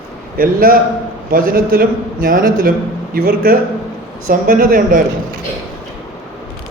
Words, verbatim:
എല്ലാ വചനത്തിലും ജ്ഞാനത്തിലും ഇവർക്ക് സമ്പന്നതയുണ്ടായിരുന്നു.